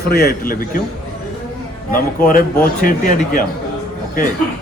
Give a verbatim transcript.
Free ആയിട്ട് ലഭിക്കും. നമുക്ക് ഒരേ ബോച്ചേട്ടി അടിക്കാം. ഓക്കെ,